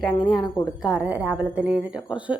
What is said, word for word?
അങ്ങനെയാണ് കൊടുക്കാറ്. രാവിലെ തന്നെ എഴുതിയിട്ട് കുറച്ച്